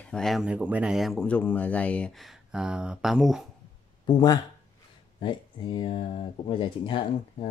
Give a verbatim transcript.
Và em thì cũng bên này em cũng dùng giày uh, Pamu Puma đấy, thì uh, cũng là giày chính hãng.